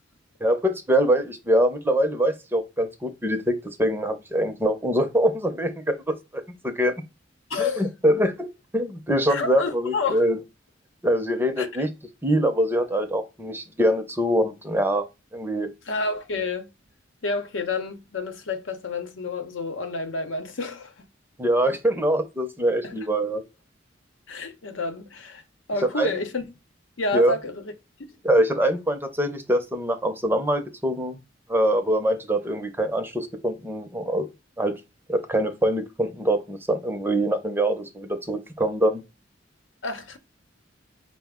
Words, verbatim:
Ja, prinzipiell, weil ich ja mittlerweile weiß ich auch ganz gut, wie die tickt, deswegen habe ich eigentlich noch umso, umso weniger Lust reinzugehen. Die ist schon sehr verrückt. äh. Also sie redet richtig viel, aber sie hört halt auch nicht gerne zu und ja, irgendwie. Ah, okay. Ja, okay, dann, dann ist es vielleicht besser, wenn es nur so online bleibt, meinst du? Ja, genau, das ist mir echt lieber, Ja, dann. ja. Ich Aber hatte cool, einen, ich finde, ja, ja, sag, red- ja, ich hatte einen Freund tatsächlich, der ist dann nach Amsterdam mal gezogen, äh, aber er meinte, der hat irgendwie keinen Anschluss gefunden, äh, halt, er hat keine Freunde gefunden dort und ist dann irgendwie nach einem Jahr oder so wieder zurückgekommen dann. ach,